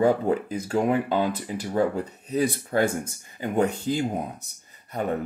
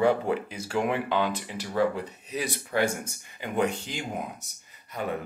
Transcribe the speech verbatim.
What is going on to interrupt with his presence and what he wants. Hallelujah.